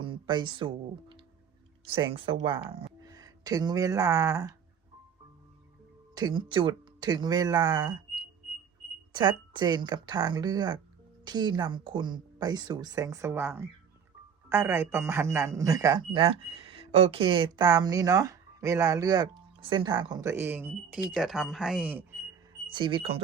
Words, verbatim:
ไปสู่แสงสว่างถึงเวลาถึงจุดถึงเวลาชัดเจนกับทางเลือกที่นำคุณไปสู่แสงสว่างอะไรประมาณนั้นนะคะนะโอเคตามนี้เนาะเวลาเลือกเส้นทางของตัวเองที่จะทำให้ชีวิตของ